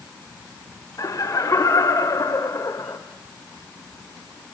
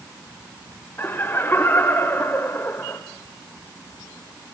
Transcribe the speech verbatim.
(no speech)